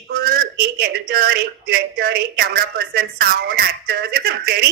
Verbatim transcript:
people, एक editor, एक director, एक camera person, sound, actors. It's a very